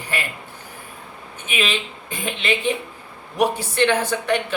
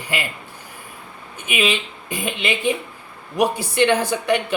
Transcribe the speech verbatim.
हैं, लेकिन वह किससे रह सकता है?